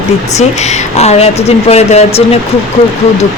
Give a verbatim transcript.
দিচ্ছি আর এতদিন পরে দেওয়ার জন্য খুব খুব খুব দুঃখ